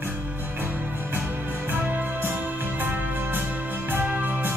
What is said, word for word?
(no speech)